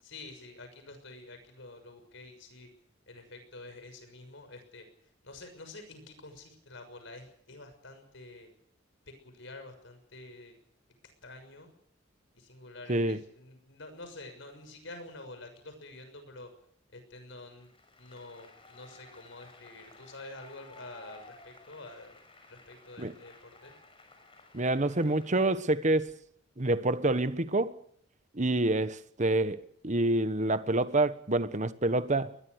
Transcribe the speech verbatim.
Sí, sí, aquí lo estoy, aquí lo, lo busqué y sí, en efecto es ese mismo. Este, no sé, no sé en qué consiste la bola, es, es bastante peculiar, bastante extraño y singular. Es- Sí, no, no sé, no, ni siquiera es una bola, aquí lo estoy viendo, pero este, no, no, no sé cómo describir. ¿Tú sabes algo al, al respecto, al respecto de mi- este deporte? mira, no sé mucho, sé que es deporte olímpico y este, y la pelota, bueno, que no es pelota.